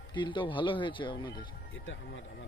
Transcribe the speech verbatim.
তিল তো ভালো হয়েছে আপনাদের। এটা আমার আমার